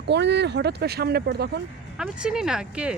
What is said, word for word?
কোন দিন হঠাৎ করে সামনে পড়, তখন আমি চিনি না কে।